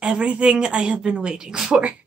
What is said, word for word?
everything I have been waiting for.